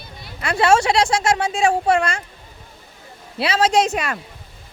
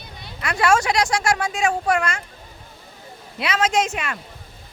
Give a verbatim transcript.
આમ જાવ છડા શંકર મંદિરે ઉપર વા ત્યાં મજા છે આમ